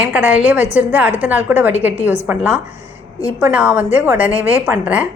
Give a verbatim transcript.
கடாயிலே வச்சுருந்து அடுத்த நாள் கூட வடிகட்டி யூஸ் பண்ணலாம். இப்போ நான் வந்து உடனேவே பண்ணுறேன்.